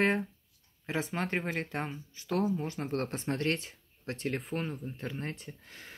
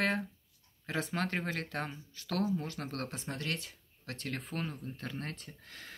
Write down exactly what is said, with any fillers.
рассматривали там, что можно было посмотреть по телефону, в интернете.